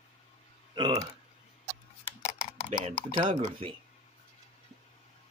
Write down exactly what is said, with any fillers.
Ugh. Bad photography.